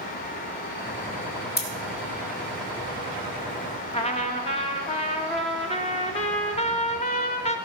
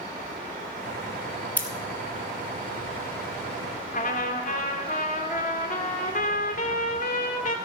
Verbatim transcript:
(no speech)